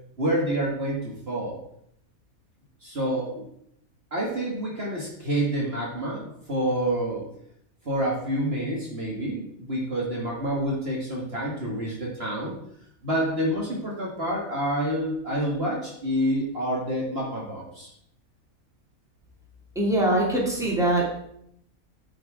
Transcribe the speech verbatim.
where they are going to fall. So I think we can escape the magma for for a few minutes, maybe, because the magma will take some time to reach the town. But the most important part I'll I'll watch i- are the magma bombs. Yeah, I could see that.